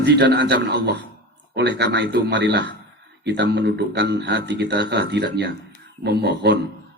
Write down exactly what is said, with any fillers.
dan ancaman Allah. Oleh karena itu marilah kita menundukkan hati kita kehadirannya, memohon